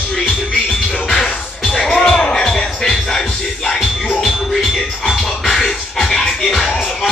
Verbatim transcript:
Street to me, no less. Check it out, that best type shit like you on Korean. I fuck the bitch, I gotta get all of my